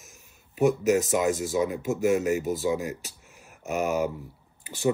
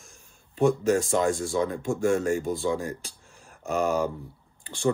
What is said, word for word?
put their sizes on it, put their labels on it, um, sort